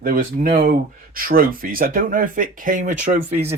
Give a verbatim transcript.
There was no trophies. I don't know if it came with trophies,